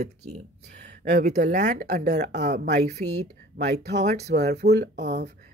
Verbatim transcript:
की. Uh, with the land under uh, my feet, my thoughts were full of